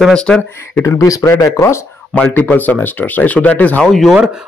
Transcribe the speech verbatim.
semester, it will be spread across multiple semesters, right? So that is how your